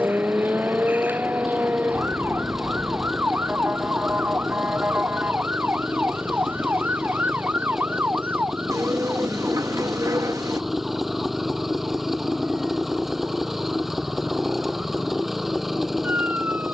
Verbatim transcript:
(no speech)